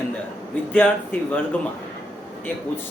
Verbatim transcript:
અંદર વિદ્યાર્થી વર્ગમાં એક ઉત્સાહ